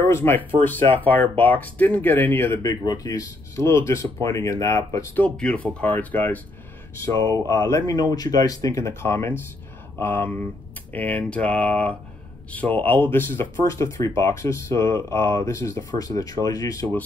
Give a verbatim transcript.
There was my first Sapphire box. Didn't get any of the big rookies. It's a little disappointing in that, but still beautiful cards, guys. So uh, let me know what you guys think in the comments. Um, and uh, so I'll, this is the first of three boxes. So uh, this is the first of the trilogy. So we'll